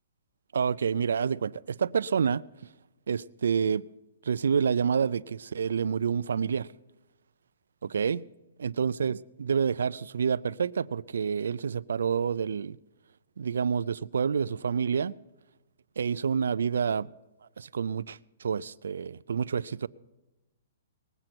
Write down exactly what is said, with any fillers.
Ok, mira, haz de cuenta. Esta persona, este, recibe la llamada de que se le murió un familiar. ¿Ok? Entonces debe dejar su, su vida perfecta porque él se separó del, digamos, de su pueblo y de su familia e hizo una vida así con mucho, este, pues mucho éxito.